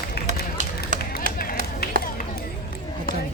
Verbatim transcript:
Ito.